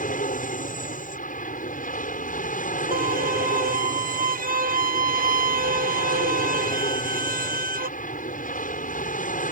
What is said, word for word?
(no speech)